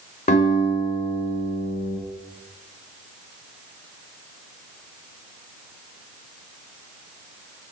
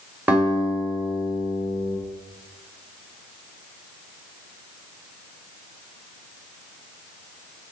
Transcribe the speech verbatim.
(no speech)